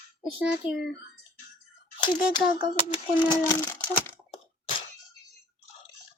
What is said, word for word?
Is natin. Sige, gagawin ko na lang ito.